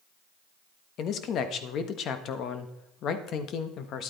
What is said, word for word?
In this connection, read the chapter on right thinking and personality.